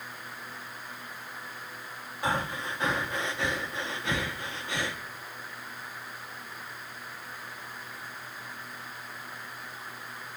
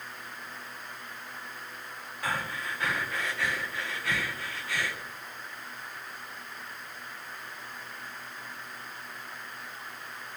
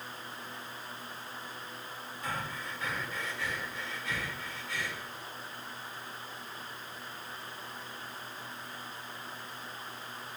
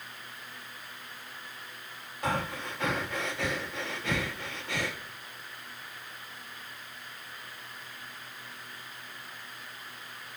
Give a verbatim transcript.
(no speech)